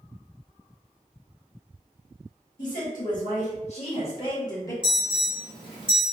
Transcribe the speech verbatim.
He said to his wife, "She has begged and begged."